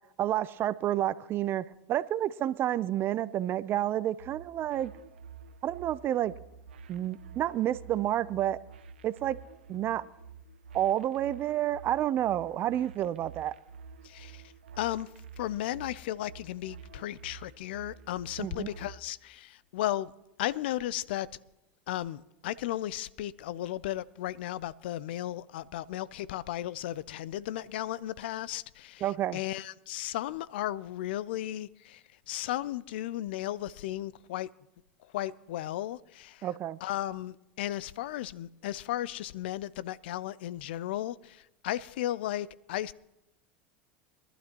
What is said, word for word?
a lot sharper, a lot cleaner. But I feel like sometimes men at the Met Gala, they kind of like, I don't know if they like, not missed the mark, but it's like not all the way there. I don't know. How do you feel about that? Um, for men, I feel like it can be pretty trickier, um, simply mm-hmm. because, well, I've noticed that um, I can only speak a little bit right now about the male about male K-pop idols that have attended the Met Gala in the past. Okay. And some are really, some do nail the theme quite quite well. Okay. Um, and as far as as far as just men at the Met Gala in general, I feel like I